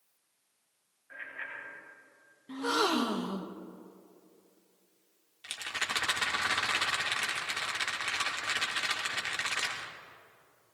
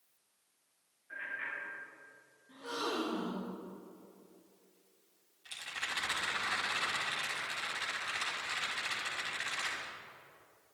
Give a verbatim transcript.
(no speech)